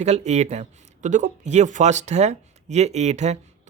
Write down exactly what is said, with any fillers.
Practical eight है। तो देखो ये फर्स्ट है, ये एट है,